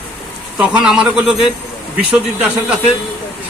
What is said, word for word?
তখন আমাদের বললো যে বিশ্বজিৎ দাসের কাছে